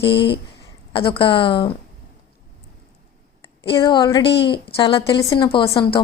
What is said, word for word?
మనకి అదొక ఏదో ఆల్రెడీ చాలా తెలిసిన పర్సన్తో